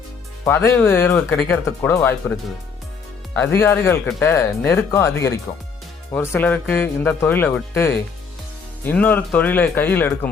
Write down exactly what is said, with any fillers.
பதவி உயர்வு கிடைக்கிறதுக்கு கூட வாய்ப்பு இருக்குது. அதிகாரிகள் கிட்ட நெருக்கம் அதிகரிக்கும். ஒரு சிலருக்கு இந்த தொழிலை விட்டு இன்னொரு தொழிலை கையில் எடுக்கும்